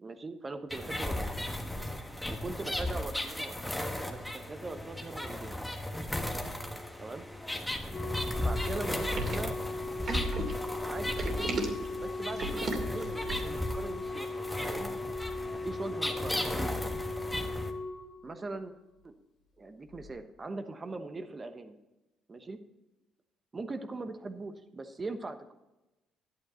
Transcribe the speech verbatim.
ماشي، فانا كنت بشجع وكنت بشجع برشلونه بس بشجع برشلونه من تمام. بعد كده لما جيت كده عادي بس بعد كده مفيش وجه مثلا. يعني اديك مثال، عندك محمد منير في الاغاني ماشي، ممكن تكون ما بتحبوش بس ينفع